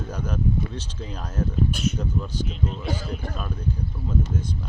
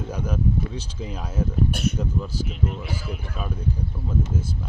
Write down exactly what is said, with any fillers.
ज़्यादा टूरिस्ट कहीं आए गत वर्ष के दो वर्ष के रिकॉर्ड देखें तो मध्य प्रदेश में